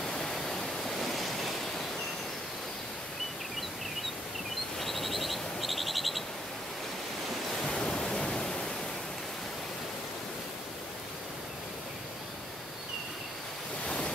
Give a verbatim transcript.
(no speech)